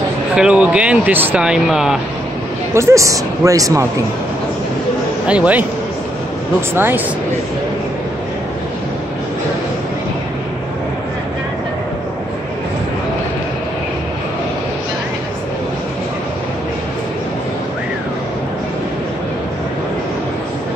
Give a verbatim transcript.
Hello again, this time, uh, what's this? Race marking. Anyway, looks nice.